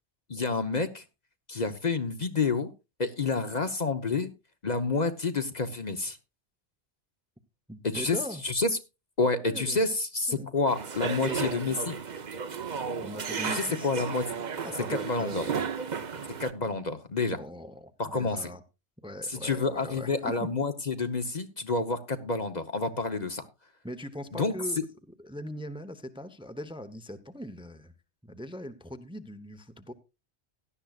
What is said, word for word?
Il y a un mec qui a fait une vidéo et il a rassemblé la moitié de ce qu'a fait Messi. Et tu sais, Déjà? tu sais, ouais, et tu sais, c'est quoi la moitié de Messi? Tu sais, c'est quoi la moitié? C'est quatre ballons d'or. C'est quatre ballons d'or, déjà, Oh, par commencer. ah, ouais, Si tu ouais, veux ouais, ouais. arriver à la moitié de Messi, tu dois avoir quatre ballons d'or. On va parler de ça. Mais tu penses pas Donc, que c'est, Lamine Yamal, à cet âge, a déjà à dix-sept ans, il, euh, a déjà il produit du, du football.